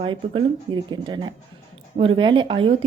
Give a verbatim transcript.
வாய்ப்புகளும் இருக்கின்றன. ஒருவேளை அயோத்தி